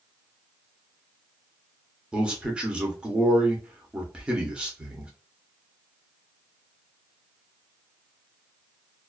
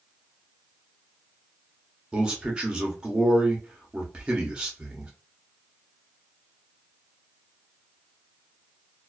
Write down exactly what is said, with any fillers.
Those pictures of glory were piteous things.